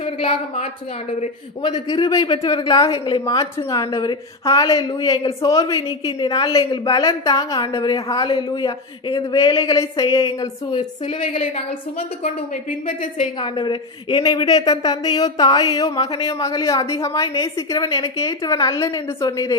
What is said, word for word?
பெற்றவர்களாக மாற்றுங்க ஆண்டவரே. உமது கிருபை பெற்றவர்களாக எங்களை மாற்றுங்க ஆண்டவரே. ஹல்லேலூயா. எங்கள் சோர்வை நீக்கி இந்த நாளில் எங்கள் பலன் தாங்க ஆண்டவரே. ஹல்லேலூயா. எங்கள் வேலைகளை செய்ய எங்கள் சு சிலுவைகளை நாங்கள் சுமந்து கொண்டு உம்மை பின்பற்ற செய்யுங்க ஆண்டவரே. என்னை விட தன் தந்தையோ தாயையோ மகனையோ மகளையோ அதிகமாய் நேசிக்கிறவன் எனக்கு ஏற்றவன் அல்லன் என்று சொன்னீரே.